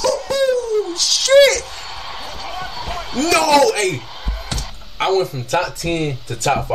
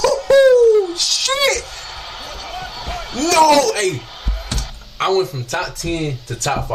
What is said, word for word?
Oh, shit. No, hey. I went from top ten to top five.